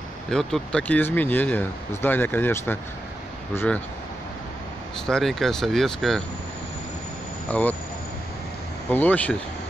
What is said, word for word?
И вот тут такие изменения. Здание, конечно, уже старенькое, советское. А вот площадь